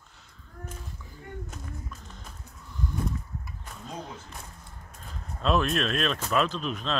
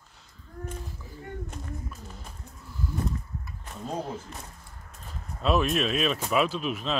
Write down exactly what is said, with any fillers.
Oh, hier, heerlijke buitendoes. Nou,